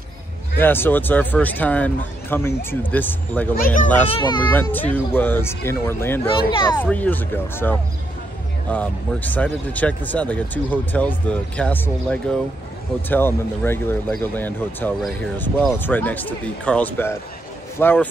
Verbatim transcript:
Yeah, so it's our first time coming to this Legoland. Last one we went to was in Orlando uh, three years ago. So um, we're excited to check this out. They got two hotels, the Castle Lego Hotel and then the regular Legoland Hotel right here as well. It's right next to the Carlsbad Flower